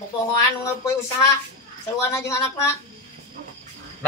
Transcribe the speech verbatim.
Pokohan nunggu usaha seluan aja anakna.